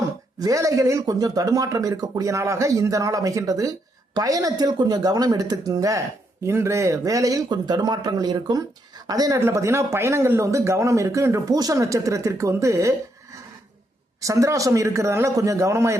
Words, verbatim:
வேலைகளில் கொஞ்சம் தடுமாற்றம் இருக்கக்கூடிய நாளாக இந்த நாள் அமைகின்றது. பயணத்தில் கொஞ்சம் கவனம் எடுத்துக்குங்க. இன்று வேலையில் கொஞ்சம் தடுமாற்றங்கள் இருக்கும். அதே நேரத்தில் பார்த்தீங்கன்னா பயணங்களில் வந்து கவனம் இருக்கும். இன்று பூச நட்சத்திரத்திற்கு வந்து சந்திராசம் இருக்கிறதுனால கொஞ்சம் கவனமாக